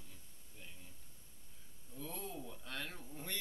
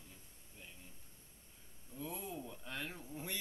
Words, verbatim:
thing. Ooh, and we